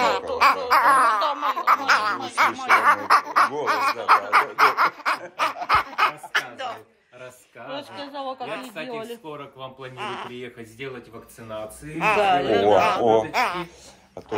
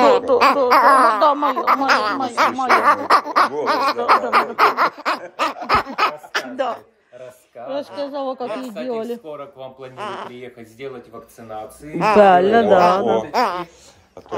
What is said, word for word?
Да, моё, моё, моё, моё. Да. Рассказывала, как я, кстати, делали. Скоро к вам планирую приехать сделать вакцинации. Да, да, да.